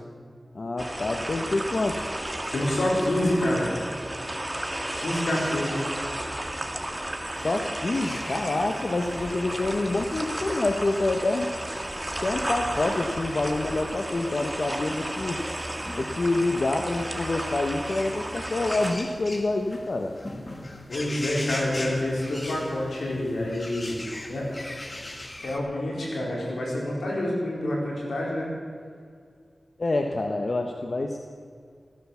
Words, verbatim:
Ah, tá. Tem que ter quanto? Tem só quinze, cara. quinze cachorros. Só quinze? Caraca, mas se você deixar um bom tempo, mas se você até tem um pacote assim, um valor melhor pra tu. Então, não sabia que eu te ligar pra gente conversar isso, era pra ficar lá, busca eles aí, cara. Pois é, cara, esse pacote aí, aí, né? Realmente, cara, acho que vai ser vantajoso pela quantidade, né? É, cara, eu acho que vai